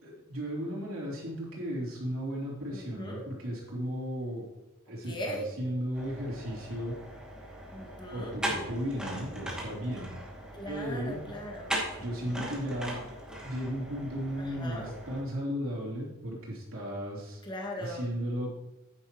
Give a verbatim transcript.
Yo de alguna manera siento que es una buena presión, ¿no? Ujú. Porque es como es estar Okey. haciendo ejercicio por tu Ujú. propio bien, ¿no? Por estar bien. Claro, Pero claro. yo siento que ya llega un punto en donde no es Ajá. tan saludable porque estás Claro. haciéndolo